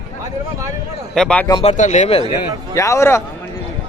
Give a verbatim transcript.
ఏ బాగా కంపడతారు లేమేది యావరు